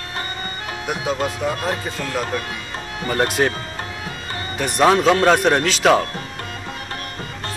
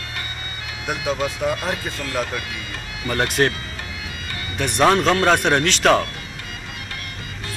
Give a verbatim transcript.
دلته وستا هر قسم ملاتړ کیږي. ملک صاحب د ځان غم را سره نشته.